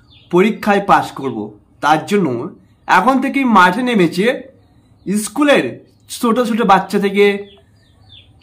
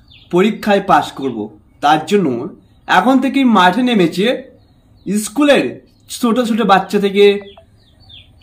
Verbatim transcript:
পরীক্ষায় পাশ করব। তার জন্য এখন থেকেই মাঠে নেমেছে স্কুলের ছোট ছোট বাচ্চা থেকে